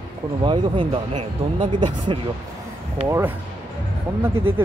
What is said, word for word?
このワイドフェンダーね、どんだけ出せるよ。これこんだけ出てる